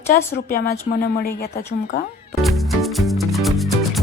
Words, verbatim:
પચાસ રૂપિયામાં જ મને મળી ગયા હતા ઝુમકા।